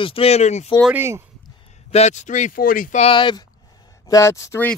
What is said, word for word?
is three hundred forty. That's three forty-five. That's three